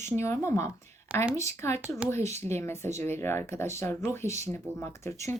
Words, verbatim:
düşünüyorum ama ermiş kartı ruh eşliği mesajı verir arkadaşlar. Ruh eşini bulmaktır. Çünkü